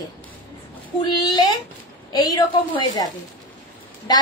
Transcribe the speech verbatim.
খুললে এইরকম হয়ে যাবে।